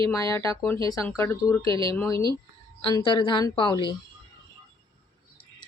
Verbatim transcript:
माया टाकून हे संकट दूर केले, मोहिनी अंतर्धान पावली.